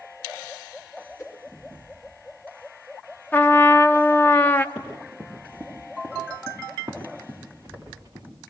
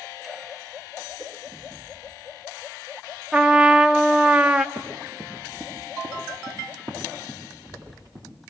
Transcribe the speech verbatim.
(no speech)